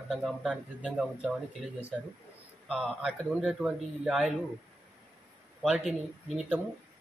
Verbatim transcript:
అర్థంగా అమ్మడానికి సిద్ధంగా ఉంచామని తెలియజేశారు. అక్కడ ఉండేటువంటి ఆయిల్ క్వాలిటీ నిమిత్తము